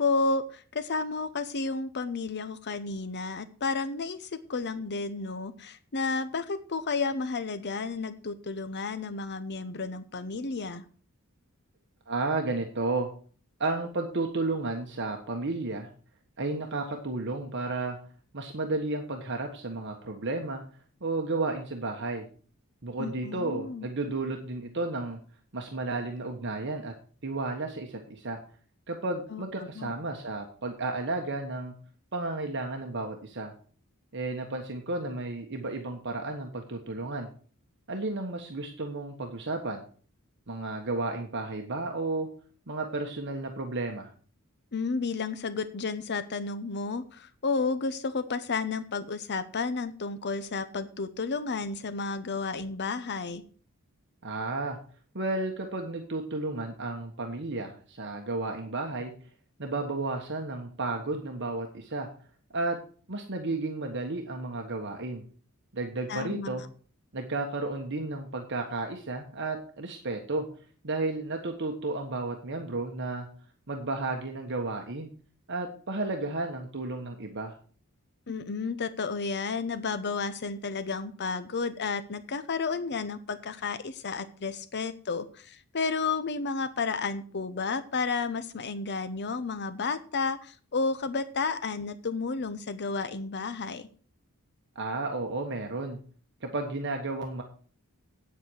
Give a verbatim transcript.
po. Kasama ko kasi yung pamilya ko kanina at parang naisip ko lang din 'no, na bakit po kaya mahalaga na nagtutulungan ang mga miyembro ng pamilya? Ah, ganito. Ang pagtutulungan sa pamilya ay nakakatulong para mas madali ang pagharap sa mga problema o gawain sa bahay. Bukod dito, Mm. nagdudulot din ito ng mas malalim na ugnayan at tiwala sa isa't isa kapag Oo nga. magkakasama sa pag-aalaga ng pangangailangan ng bawat isa. Eh, napansin ko na may iba-ibang paraan ng pagtutulungan. Alin ang mas gusto mong pag-usapan? Mga gawaing bahay ba o mga personal na problema? Hmm, bilang sagot diyan sa tanong mo, oo, gusto ko pa sanang pag-usapan ang tungkol sa pagtutulungan sa mga gawaing bahay. Ah, well, kapag nagtutulungan ang pamilya sa gawaing bahay, nababawasan ng pagod ng bawat isa at mas nagiging madali ang mga gawain. Dagdag pa rito, Tama. nagkakaroon din ng pagkakaisa at respeto dahil natututo ang bawat miyembro na magbahagi ng gawain at pahalagahan ang tulong ng iba. Mm, totoo 'yan. Nababawasan talaga ang pagod at nagkakaroon nga ng pagkakaisa at respeto. Pero may mga paraan po ba para mas maengganyo ang mga bata o kabataan na tumulong sa gawaing bahay? Ah, oo, meron. Kapag ginagawang